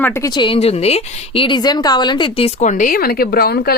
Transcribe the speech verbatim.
మట్టుకి చేంజ్ ఉంది. ఈ డిజైన్ కావాలంటే ఇది తీసుకోండి. మనకి బ్రౌన్ కలర్